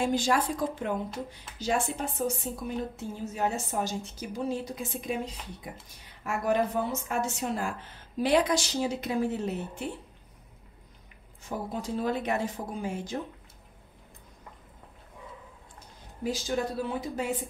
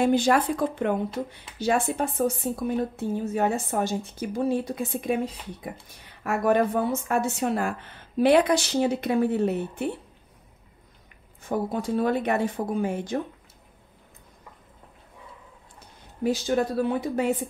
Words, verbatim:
creme já ficou pronto, já se passou cinco minutinhos e olha só, gente, que bonito que esse creme fica. Agora, vamos adicionar meia caixinha de creme de leite. O fogo continua ligado em fogo médio. Mistura tudo muito bem esse